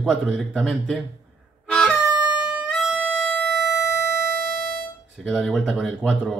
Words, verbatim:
cuatro directamente. Se queda de vuelta con el cuatro